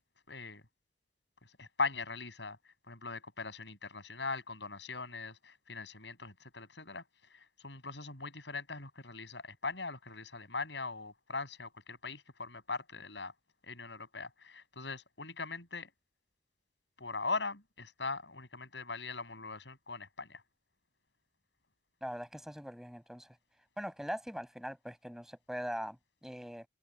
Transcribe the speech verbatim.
eh, pues España realiza, por ejemplo, de cooperación internacional, con donaciones, financiamientos, etcétera, etcétera. Son procesos muy diferentes a los que realiza España, a los que realiza Alemania o Francia o cualquier país que forme parte de la Unión Europea. Entonces, únicamente, por ahora, está únicamente válida la homologación con España. La verdad es que está súper bien, entonces. Bueno, qué lástima al final, pues, que no se pueda eh,